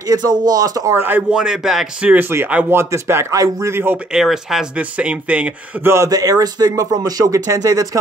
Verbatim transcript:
It's a lost art. I want it back. Seriously, I want this back. I really hope Aris has this same thing. The, the Aris Figma from Mushoku Tensei that's coming